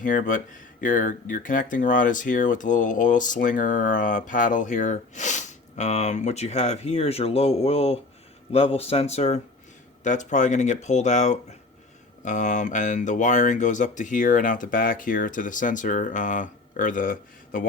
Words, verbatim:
here, but your your connecting rod is here with the little oil slinger uh, paddle here. Um, what you have here is your low oil level sensor. That's probably going to get pulled out, um, and the wiring goes up to here and out the back here to the sensor uh, or the the